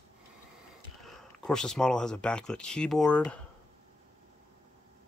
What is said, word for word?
Of course, this model has a backlit keyboard.